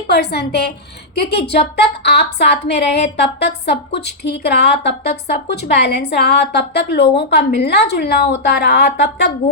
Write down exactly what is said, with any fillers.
person थे, क्योंकि जब तक आप साथ में रहे तब तक सब कुछ ठीक रहा, तब तक सब कुछ बैलेंस रहा, तब तक लोगों का मिलना जुलना होता रहा, तब तक